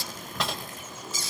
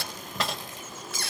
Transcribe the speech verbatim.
(no speech)